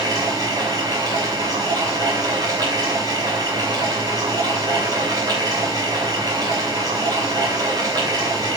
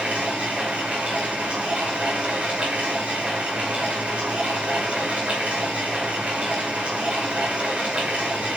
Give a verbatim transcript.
(no speech)